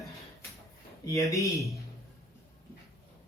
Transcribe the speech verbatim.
यदि